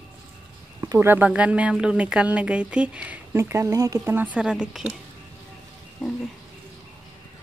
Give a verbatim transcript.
पूरा बगान में हम लोग निकालने गई थी, निकाले हैं कितना सारा, देखिए।